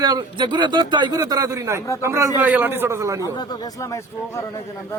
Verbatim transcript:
যে ঘুরে ধরতে হয় ঘুরে ধরাধরি নাই আমরা লাঠি ছোটা চালানি